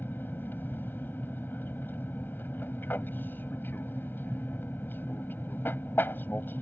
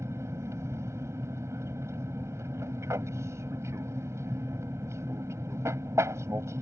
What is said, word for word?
Switch over. It's full to go. It's multi.